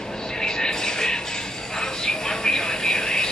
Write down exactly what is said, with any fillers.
City's empty, man. I don't see why we gotta be late.